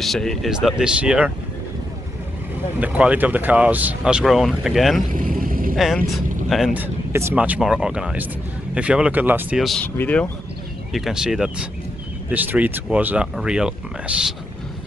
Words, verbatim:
Say is that this year the quality of the cars has grown again, and and it's much more organized. If you have a look at last year's video, you can see that the street was a real mess.